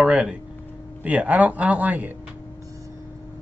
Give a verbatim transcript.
already. But yeah, I don't I don't like it.